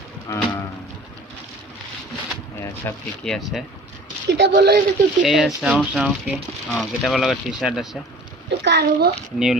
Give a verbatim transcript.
চব কি কি আছে কিতাপৰ লগত কি কি আছে চাও চাও কি অ কিতাপৰ লগত টি-শাৰ্ট আছে তো কাৰ হ'ব নিউ